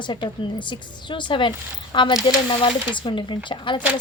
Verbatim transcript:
Set అవుతుంది. Six to seven ఆ మధ్యలో ఉన్న వాళ్ళు తీసుకోండి ఫ్రెండ్స్. చాలా చాలా